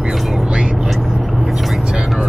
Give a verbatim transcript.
be a little late, like between ten or